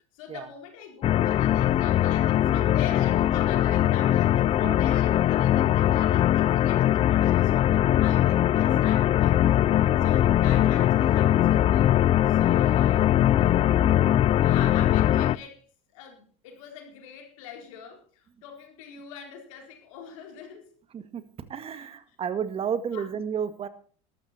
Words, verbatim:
So the Yeah. moment I go to another example, and then from there I go to another example, and then from there I go to another example, and I keep forgetting that what I was talking. I I started doing this. So that actually happens with me. So yeah, I mean it, it's a, it was a great pleasure talking to you and discussing all this. I would love to listen you for